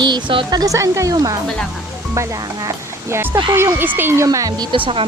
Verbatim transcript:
So, taga saan kayo, ma'am? Balanga. Balanga. Yeah. Basta po yung stay nyo, ma'am, dito sa